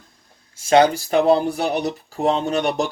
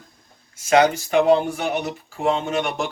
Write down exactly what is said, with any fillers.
Servis tabağımıza alıp kıvamına da bakıyoruz.